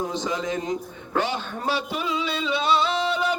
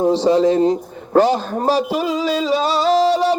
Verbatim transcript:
মুরসালিন রাহমাতুল লিল আলামিন।